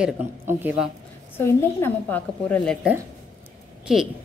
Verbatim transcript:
இருக்கணும். ஓகேவா? ஸோ இன்றைக்கி நம்ம பார்க்க போகிற லெட்டர் கே.